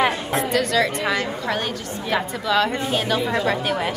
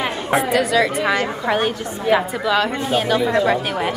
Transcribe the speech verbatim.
It's dessert time. Carly just got to blow out her candle for her birthday wish.